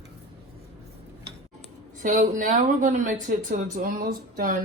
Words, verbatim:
So now we're going to mix it till it's almost done.